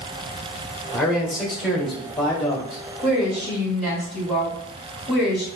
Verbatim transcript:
I ran six turns with five dogs. Where is she, you nasty walk? Where is she?